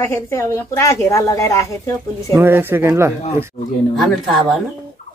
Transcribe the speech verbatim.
चाहिँ अब यहाँ पुरा घेरा लगाइराखेको थियो पुलिसहरु। एक सेकेन्ड ल, हामीलाई थाहा भएन।